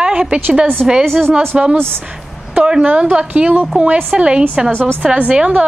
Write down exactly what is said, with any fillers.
repetidas vezes, nós vamos tornando aquilo com excelência, nós vamos trazendo